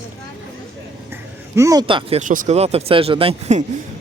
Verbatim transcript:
Ну так, якщо сказати, в цей же день